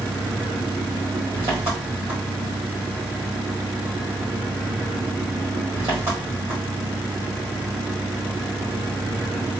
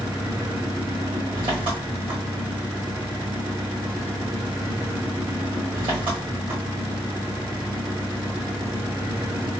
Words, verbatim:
(no speech)